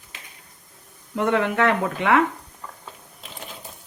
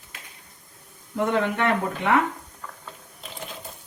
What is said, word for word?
முதல்ல வெங்காயம் போட்டுக்கலாம்.